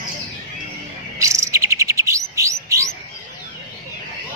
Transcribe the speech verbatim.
(no speech)